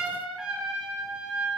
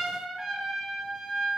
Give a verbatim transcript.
(no speech)